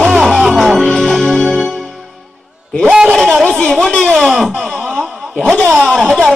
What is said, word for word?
કે હજાર હજાર